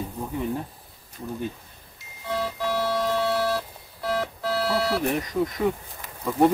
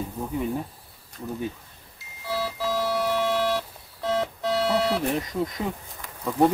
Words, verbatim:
Bakayım ne? Burada değil. Ha şurada, şu şu. Bak bu